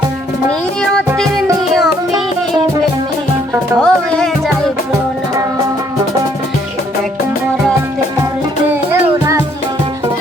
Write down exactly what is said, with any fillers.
নিয়তির নিয়মে প্রেমে হয়ে যায় প্রণয়। এক মরাতে করতেও রাজি